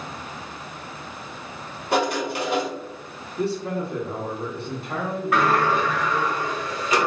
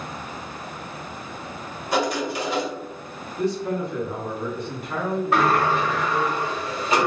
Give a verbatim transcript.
This benefit, however, is entirely within the